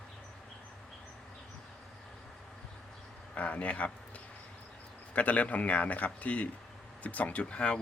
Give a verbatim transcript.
อ่าเนี่ยครับก็จะเริ่มทำงานนะครับที่ สิบสองจุดห้า